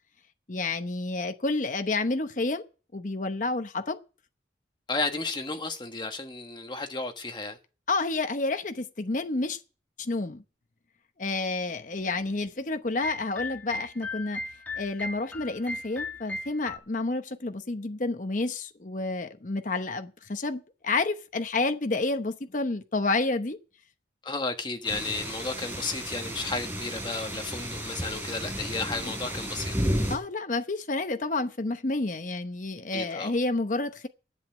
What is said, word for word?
يعني كل بيعملوا خيَم وبيولّعوا الحطب. آه، يعني دي مش للنوم أصلًا، دي عشان الواحد يقعد فيها يعني. آه، هي هي رحلة استجمام مش نوم. آآ، يعني هي الفكرة كلّها هاقول لك بقى إحنا كنا آآ، لمّا رُحنا لقينا الخيَم، فالخيمة معمولة بشكل بسيط جدًا قماش ومتعلّقة بخشب، عارف الحياة البدائية البسيطة الطبيعية دي؟ آه، أكيد يعني الموضوع كان بسيط يعني مش حاجة كبيرة بقى والّا فندق مثلًا وكده، لأ ده هي ح الموضوع كان بسيط. آه، لأ ما فيش فنادق طبعًا في المحمية، يعني أكيد آآ، آه. هي مجرّد خ